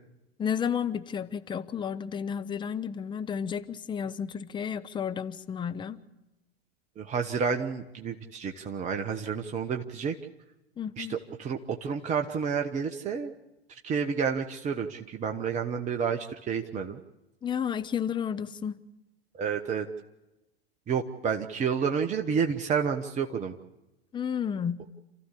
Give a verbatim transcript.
Ne zaman bitiyor peki okul? Orada da yine Haziran gibi mi? Dönecek misin yazın Türkiye'ye yoksa orada mısın hala? Haziran gibi bitecek sanırım. Aynen Haziran'ın sonunda bitecek. Hı hı. İşte oturum, oturum kartım eğer gelirse Türkiye'ye bir gelmek istiyorum. Çünkü ben buraya geldiğimden beri daha hiç Türkiye'ye gitmedim. Ya iki yıldır oradasın. Evet, evet. Yok, ben iki yıldan önce de bir de bilgisayar mühendisliği okudum. Hmm.